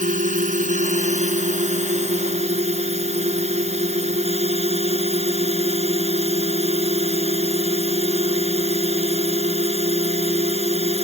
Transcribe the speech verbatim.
(no speech)